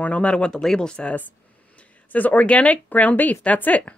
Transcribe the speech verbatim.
no matter what the label says. It says organic ground beef. That's it.